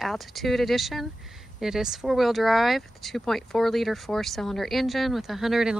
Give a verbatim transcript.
Altitude Edition. It is four-wheel drive, two point four liter four-cylinder engine with one hundred